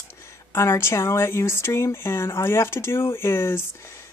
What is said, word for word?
on our channel at Ustream, and all you have to do is